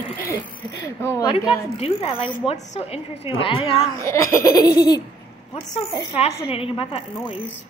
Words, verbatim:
Oh my Why do you guys do that? Like, what's so interesting about that? What's so fascinating about that noise?